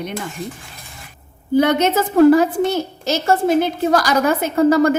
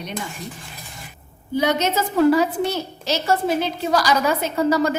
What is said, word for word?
नाही. लगेचच पुन्हाच मी एकच मिनिट किंवा अर्धा सेकंदामध्ये